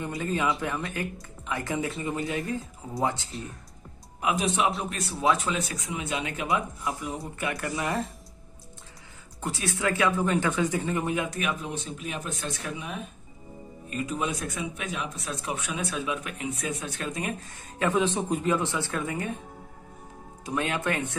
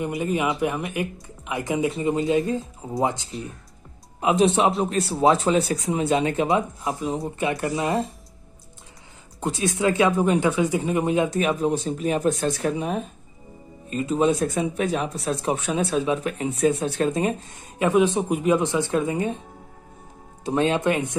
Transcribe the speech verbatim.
मिलेगी। यहाँ पे हमें एक आइकन देखने को मिल जाएगी वॉच की। अब दोस्तों आप लोग इस वॉच वाले सेक्शन में जाने के बाद आप लोगों को क्या करना है, कुछ इस तरह की आप लोगों को इंटरफेस देखने को मिल जाती है। आप लोगों को सिंपली यहाँ पे सर्च करना है यूट्यूब वाले सेक्शन पे, जहाँ पे सर्च का ऑप्शन है, सर्च बार पे एनसीआर सर्च कर देंगे, या फिर दोस्तों कुछ भी आप लोग सर्च कर देंगे। तो मैं यहाँ पे